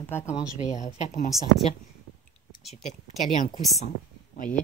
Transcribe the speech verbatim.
Je ne sais pas comment je vais faire pour m'en sortir. Je vais peut-être caler un coussin, vous voyez.